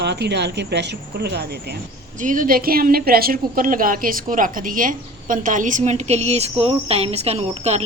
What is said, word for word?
साथ ही डाल के प्रेशर कुकर लगा देते हैं जी। तो देखें हमने प्रेशर कुकर लगा के इसको रख दिया है पैंतालीस मिनट के लिए। इसको टाइम इसका नोट कर